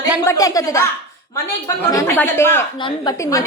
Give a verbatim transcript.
ನನ್ನ ಬಟ್ಟೆ ಹಾಕೋದಿದ ಮನೆಗೆ ಬಂದು ನನ್ನ ಬಟ್ಟೆ ನನ್ನ ಬಟ್ಟೆ